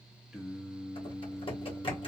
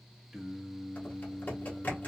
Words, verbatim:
(no speech)